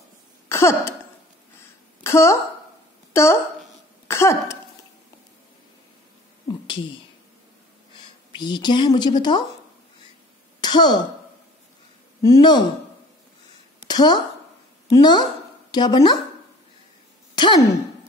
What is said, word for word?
खत, ख त खत। ओके, ये क्या है मुझे बताओ? थ न, थ न क्या बना? थन।